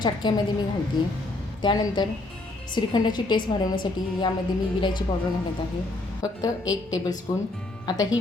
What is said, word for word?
चटक्यामध्ये मी घालते. त्यानंतर श्रीखंडाची टेस्ट वाढवण्यासाठी यामध्ये मी विलायची पावडर घालत आहे, फक्त एक टेबलस्पून. आता ही